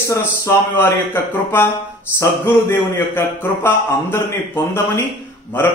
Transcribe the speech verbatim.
స్వామి వారి యొక్క కృప, సద్గురు దేవుని యొక్క కృప అందరినీ పొందమని మరొక